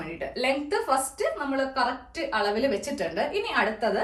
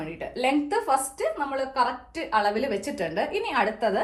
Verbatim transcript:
വേണ്ടിയിട്ട് length first നമ്മൾ correct അളവിൽ വെച്ചിട്ടുണ്ട്. ഇനി അടുത്തത്